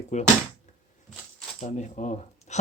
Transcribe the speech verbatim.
있고요. 그다음에 어